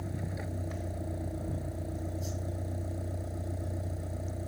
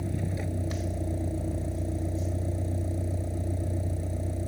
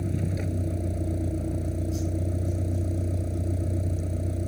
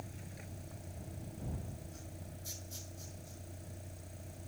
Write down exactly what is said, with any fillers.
(no speech)